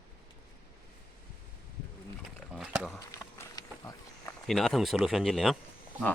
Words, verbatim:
ဒီနော်အထုံ solution ကြီးလေ